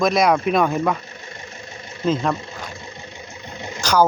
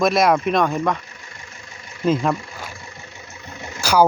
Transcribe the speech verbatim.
เบิดแล้วพี่น้องเห็นปะนี่ครับเข่า